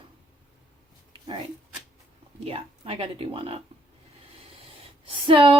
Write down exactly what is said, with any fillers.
All right. Yeah, I got to do one up. So